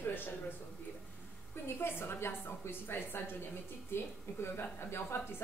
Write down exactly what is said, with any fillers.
le cellule sorbire. Quindi questa è una piastra con cui si fa il saggio di M T T, in cui abbiamo fatto i